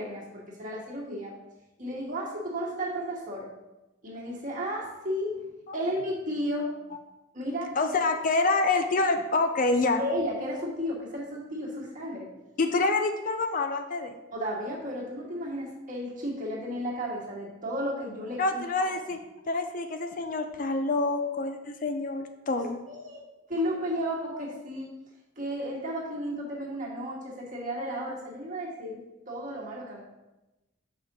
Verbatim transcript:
porque será la cirugía, y le digo, ah, sí, ¿tú conoces al profesor? Y me dice, ah, sí, él es mi tío. Mira. O sea, que era el tío del... Ok, ya. Ella, que era su tío, que ese era su tío, su sangre. ¿Y tú le habías dicho algo malo antes de...? Todavía, pero tú no te imaginas el chip que ella tenía en la cabeza de todo lo que yo le... No, te lo voy a decir, te voy a decir que ese señor está loco, ese señor todo. Que no peleaba porque sí, que él daba quinientos temas en una noche, se excedía de la hora, o sea, yo le iba a decir todo lo malo que...